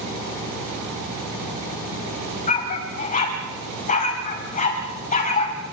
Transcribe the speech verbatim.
(no speech)